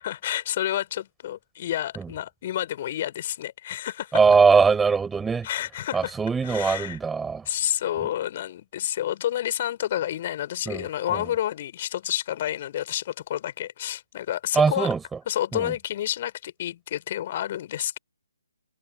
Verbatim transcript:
それはちょっと嫌うん。な、今でも嫌ですね。ああ、なるほどね。あ、そういうのはあるんだ。そうなんですよ。お隣さんとかがいないの。私、あうん、の、ワンフうん。ロアに一つしかないので、私のところだけ。なんか、そあ、こは、そうなんですか。そう、おうん。隣気にしなくていいっていう点はあるんです